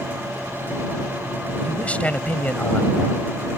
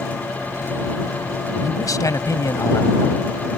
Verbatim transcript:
You wished an opinion on